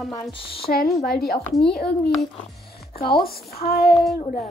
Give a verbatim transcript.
mal Shen, weil die auch nie irgendwie rausfallen oder